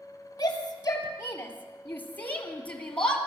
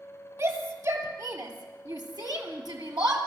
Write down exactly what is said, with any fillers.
Mister Penis, you seem to be lost.